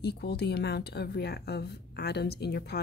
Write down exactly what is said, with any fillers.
equal the amount of rea of atoms in your product.